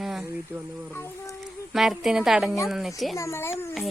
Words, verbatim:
മരത്തിന് തടഞ്ഞു നിന്നിട്ട്